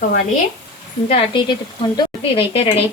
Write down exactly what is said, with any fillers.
చేసుకోవాలి. ఇంకా అటు ఇటు తిప్పుకుంటూ ఇవైతే రెడీ